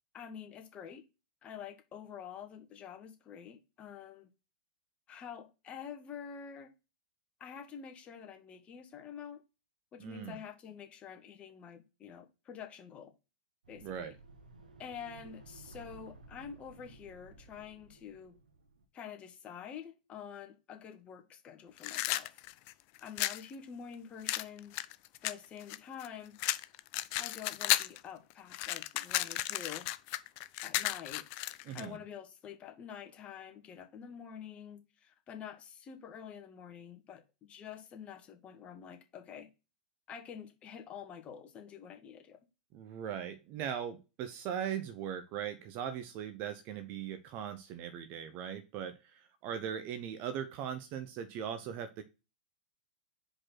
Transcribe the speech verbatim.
I mean, it's great. I like overall the, the job is great. Um, however, I have to make sure that I'm making a certain amount, which means I Mm, have to make sure I'm hitting my, you know, production goal, right. basically. And so I'm over here trying to kind of decide on a good work schedule for myself. I'm not a huge morning person, but at the same time, I don't want to be up past like one or two at night. I want Mhm. to be able to sleep at nighttime, get up in the morning, but not super early in the morning, but just enough to the point where I'm like, okay, I can hit all my goals and do what I need to do. Right. Now, besides work, right? Because obviously that's going to be a constant every day, right? But are there any other constants that you also have to